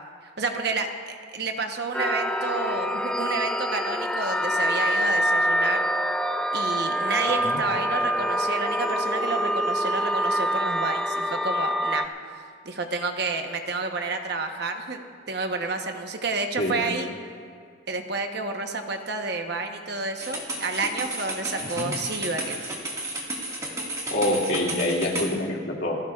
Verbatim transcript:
O sea, porque la- le pasó un evento, un evento canónico donde se había ido a desayunar y nadie que estaba ahí lo reconocía. La única persona que lo reconoció lo reconoció por los Vines y fue como, nah. Dijo, tengo que, me tengo que poner a trabajar, tengo que ponerme a hacer música. Y de hecho fue Sí. ahí, eh, después de que borró esa cuenta de Vine y todo eso, al año fue donde sacó See You Again. Ok, y ahí ya fue como que explotó.